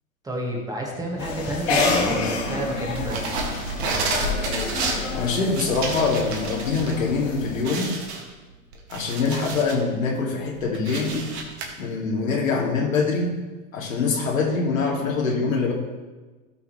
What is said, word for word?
طيب عايز تعمل حاجة تانية بقى والّا كفاية مكانين بس؟ أنا شايف بصراحة يعني نقضّيها مكانين في اليوم، عشان نلحق بقى ناكل في حتة بالليل ون ونرجع وننام بدري، عشان نصحى بدري ونعرف ناخد اليوم اللي